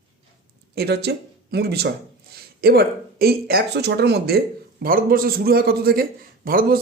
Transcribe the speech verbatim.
এটা হচ্ছে মূল বিষয়। এবার এই একশো ছটার মধ্যে ভারতবর্ষ শুরু হয় কত থেকে? ভারতবর্ষ